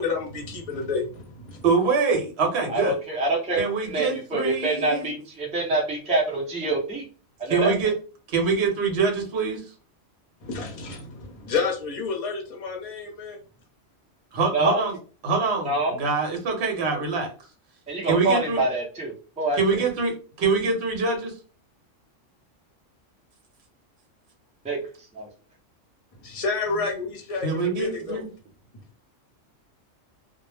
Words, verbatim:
that I'm gonna be keeping today. Ooh wait. Okay, good. I don't care. I don't care. Can we get three? It better not be. It better not be capital G O D. Can we get? Can we get three judges, please? Josh, were you allergic to my name, man? Hold, no. hold on, hold on, no. guys. It's okay, guys. Relax. And you gonna call him by that too. Boy, can we get three? Can we get three judges? Six. Shadrach, Meshach, and Abednego.